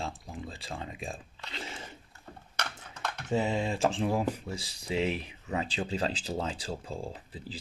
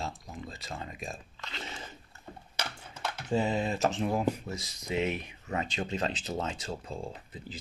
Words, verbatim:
that longer time ago. The Dodson one was the right tube that used to light up or that you